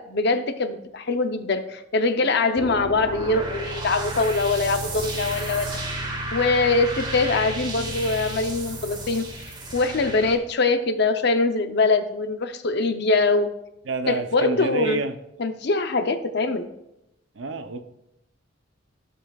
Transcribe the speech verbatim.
بجد كانت بتبقى حلوة جدًا، الرجالة قاعدين مع بعض ير يلعبوا طاولة والّا يلعبوا دومينو والّا، والّا والستات قاعدين برضه عمالين منطلقين، وإحنا البنات شوية كده وشوية ننزل البلد ونروح سوق ليبيا و لا، لا، كانت برضه إسكندرية. كان فيها حاجات تتعمل. آه، و